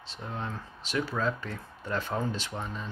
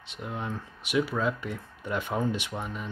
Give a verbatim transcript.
So I'm super happy that I found this one, and